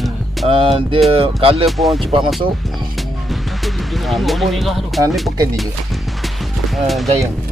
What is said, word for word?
Uh, dia color pun cepat masuk. Ha, dia pun, ha, ni pekan dia. Uh, Giant.